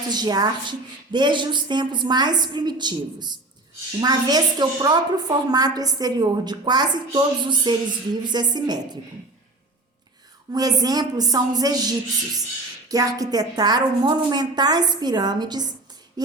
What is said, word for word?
de arte desde os tempos mais primitivos, uma vez que o próprio formato exterior de quase todos os seres vivos é simétrico. Um exemplo são os egípcios, que arquitetaram monumentais pirâmides